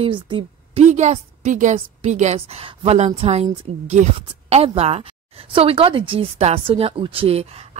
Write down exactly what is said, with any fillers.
It's the biggest, biggest, biggest Valentine's gift ever. So we got the G-star Sonia Uche